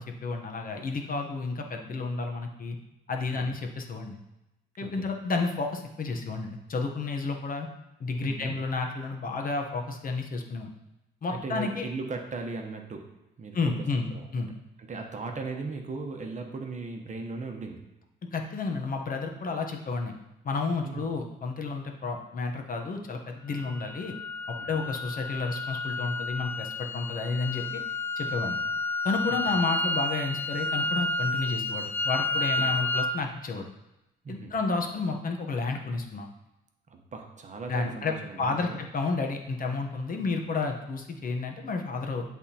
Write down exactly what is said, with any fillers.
చెప్పేవాడిని అలాగా. ఇది కాదు ఇంకా పెద్ద ఇల్లు ఉండాలి మనకి. అది ఇది అని చెప్పేసేవాడిని. చెప్పిన తర్వాత దాన్ని ఫోకస్ ఎక్కువ చేసేవాడినండి. చదువుకున్న ఏజ్‌లో కూడా డిగ్రీ టైమ్‌లోని ఆటిల్లోని బాగా ఫోకస్‌గా అన్నీ చేసుకునేవాడిని. అంటే మీరు మొత్తానికి ఇల్లు కట్టాలి అన్నట్టు మీరు హ్మ్. ఫోకస్ హ్మ్. చేసేవారనమాట. హ్మ్. అంటే ఆ థాట్ అనేది మీకు ఎల్లప్పుడూ మీ బ్రెయిన్‌లోనే ఉండింది. ఖచ్చితంగానండి. మా బ్రదర్‌కి కూడా అలా చెప్పేవాడిని. మనం చూడు సొంత ఇల్లు ఉంటే ప్రా మ్యాటర్ కాదు. చాలా పెద్ద ఇల్లు ఉండాలి. అప్పుడే ఒక సొసైటీలో రెస్పాన్సిబిలిటీ ఉంటది. మనకు రెస్పెక్ట్ ఉంటది. అది ఇది అని చెప్పి చెప్పేవాడిని. తను కూడా నా ఓకే. మాటలు బాగా ఇన్‌స్పైర్ అయ్యి తను కూడా కంటిన్యూ చేసేవాడు. వాడికి కూడా ఏమైనా అమౌంట్‌లు వస్తే నాకిచ్చేవాడు. హుహు. ఇద్దరం దాసుకొని మొత్తానికి ఒక ల్యాండ్ కొనేసుకున్నాం. అబ్బా! చాలా చాలా ల్యాండ్ అంటే సంతోషం అండి. ఫాదర్‌కి అంటే చెప్పాము. డ్యాడీ ఇంత అమౌంట్ ఉంది. మీరు కూడా చూసి చేయండి అంటే మరి ఫాదరు